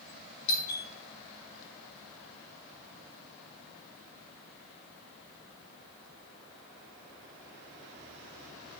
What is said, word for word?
(no speech)